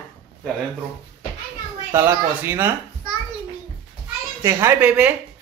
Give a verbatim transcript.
De adentro. Está la cocina. Say hi, baby.